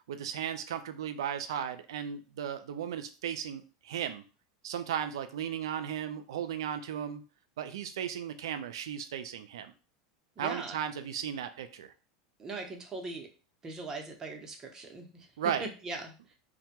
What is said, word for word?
with his hands comfortably by his hide, and the, the woman is facing him, sometimes like leaning on him, holding on to him, but he's facing the camera, she's facing him. How yeah. many times have you seen that picture? No, I could totally visualize it by your description. Right. Yeah.